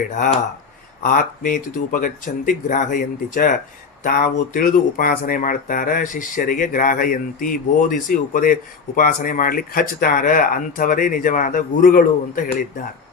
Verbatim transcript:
ಆತ್ಮೇತಿ ಉಪಗಚ್ಚಂತಿ ಗ್ರಾಹಯಂತಿ ಚ. ತಾವು ತಿಳಿದು ಉಪಾಸನೆ ಮಾಡ್ತಾರೆ, ಶಿಷ್ಯರಿಗೆ ಗ್ರಾಹಯಂತಿ ಬೋಧಿಸಿ ಉಪದೇ ಉಪಾಸನೆ ಮಾಡ್ಲಿಕ್ಕೆ ಹಚ್ತಾರೆ, ಅಂಥವರೇ ನಿಜವಾದ ಗುರುಗಳು ಅಂತ ಹೇಳಿದ್ದಾರೆ.